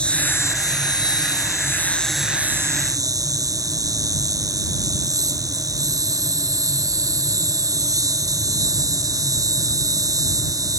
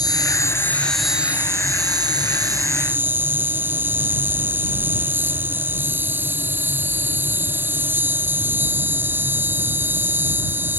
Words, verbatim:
(no speech)